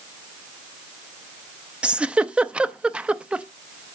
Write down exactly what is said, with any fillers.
(no speech)